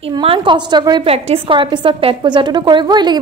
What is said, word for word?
ইমান কষ্ট কৰি প্ৰেক্টিস কৰাৰ পিছত পেট পূজাটো কৰিবই লাগিব